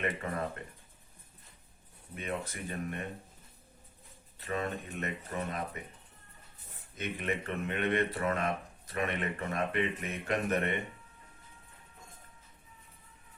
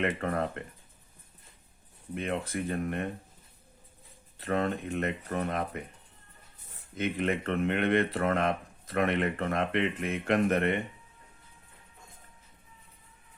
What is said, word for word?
electron આપે, બે ઓક્સિજનને ત્રણ ઇલેક્ટ્રોન આપે, એક ઇલેક્ટ્રોન મેળવે, ત્રણ આપ ત્રણ ઇલેક્ટ્રોન આપે, એટલે એકંદરે